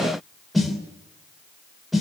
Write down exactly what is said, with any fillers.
(no speech)